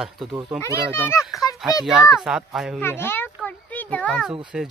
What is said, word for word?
तो दोस्तों हम पूरा एकदम हथियार के साथ आए हुए हैं। तो अंशु से